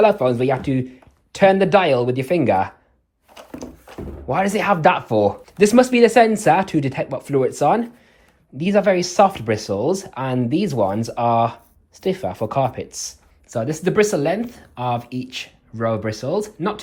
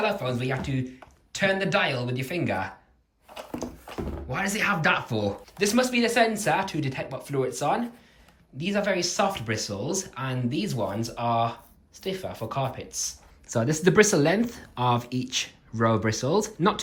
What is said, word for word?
telephones where you have to turn the dial with your finger. Why does it have that for? This must be the sensor to detect what floor it's on. These are very soft bristles, and these ones are stiffer for carpets. So this is the bristle length of each row of bristles. Not